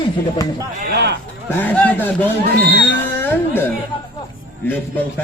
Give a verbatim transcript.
Pass with a golden hand. Loose ball.